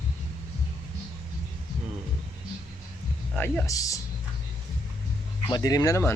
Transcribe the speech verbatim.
Hmm. Ayos. Madilim na naman.